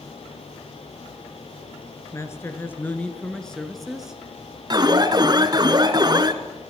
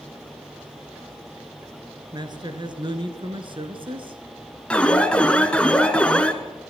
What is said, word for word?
Master has no need for my services?